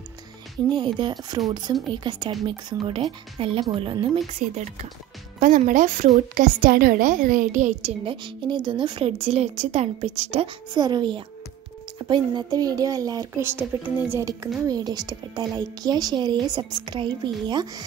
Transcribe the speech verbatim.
ഇനി ഇത് ഫ്രൂട്ട്സും ഈ കസ്റ്റാർഡ് മിക്സും കൂടെ നല്ലപോലെ ഒന്ന് മിക്സ് ചെയ്തെടുക്കാം. അപ്പോൾ നമ്മുടെ ഫ്രൂട്ട് കസ്റ്റാർഡ് ഇവിടെ റെഡി ആയിട്ടുണ്ട്. ഇനി ഇതൊന്ന് ഫ്രിഡ്ജിൽ വെച്ച് തണുപ്പിച്ചിട്ട് സെർവ് ചെയ്യാം. അപ്പോൾ ഇന്നത്തെ വീഡിയോ എല്ലാവർക്കും ഇഷ്ടപ്പെട്ടെന്ന് വിചാരിക്കുന്നു. വീഡിയോ ഇഷ്ടപ്പെട്ടാൽ ലൈക്ക് ചെയ്യുക, ഷെയർ ചെയ്യുക, സബ്സ്ക്രൈബ് ചെയ്യുക.